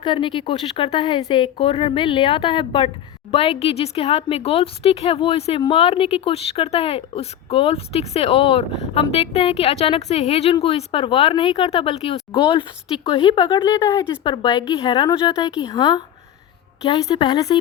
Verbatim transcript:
करने की कोशिश करता है, इसे एक कॉर्नर में ले आता है, बट बाइगी जिसके हाथ में गोल्फ स्टिक है वो इसे मारने की कोशिश करता है उस गोल्फ स्टिक से। और हम देखते हैं कि अचानक से हेजुन को इस पर वार नहीं करता बल्कि उस गोल्फ स्टिक को ही पकड़ लेता है, जिस पर बाइगी हैरान हो जाता है कि हाँ क्या इसे पहले से ही